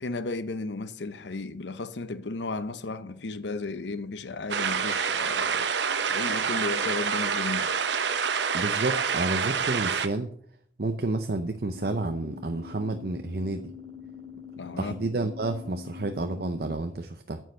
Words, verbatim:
هنا بقى يبان الممثل الحقيقي، بالاخص ان انت بتقول ان هو على المسرح مفيش بقى زي ايه، مفيش اعاده، مفيش حقيقي، كله يشتغل ربنا يكرمه. بالظبط. على ذكر النسيان، ممكن مثلا اديك مثال عن عن محمد هنيدي، اها. تحديدا بقى في مسرحية ألاباندا لو انت شفتها.